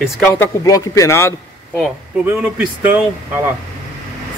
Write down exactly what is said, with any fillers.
Esse carro tá com o bloco empenado, ó, problema no pistão, olha lá.